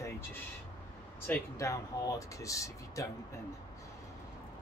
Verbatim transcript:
okay, just take them down hard, because if you don't, then